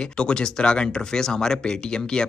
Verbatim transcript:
तो कुछ इस तरह का इंटरफेस हमारे पेटीएम की ऐप